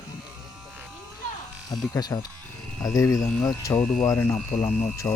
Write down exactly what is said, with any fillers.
అధిక శాతం. అదేవిధంగా చౌడువారిన పొలంలో చౌ